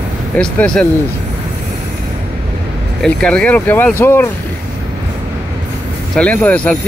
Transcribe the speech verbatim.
Este es el, el carguero que va al sur, saliendo de Saltillo.